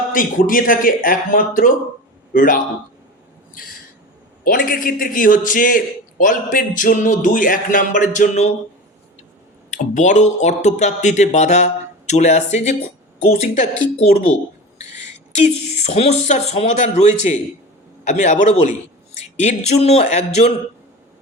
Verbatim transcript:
প্রাপ্তি ঘটিয়ে থাকে একমাত্র রাহু। অনেকের ক্ষেত্রে কি হচ্ছে, অল্পের জন্য, দুই এক নাম্বারের জন্য বড় অর্থপ্রাপ্তিতে বাধা চলে আসছে, যে কৌশিকদা কি করব, কি সমস্যার সমাধান রয়েছে। আমি আবারও বলি, এর জন্য একজন